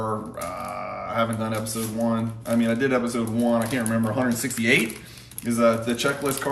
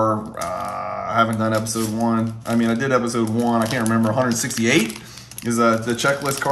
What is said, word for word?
Uh, I haven't done episode one. I mean, I did episode one. I can't remember. one hundred sixty-eight is uh, the checklist card.